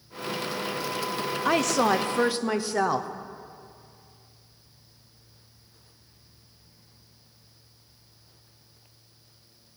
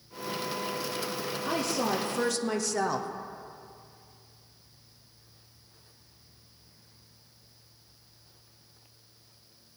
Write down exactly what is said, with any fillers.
I saw it first myself.